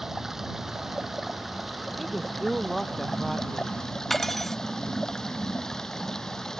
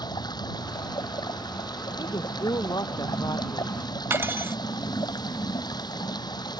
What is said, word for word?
He just blew him off that rocket.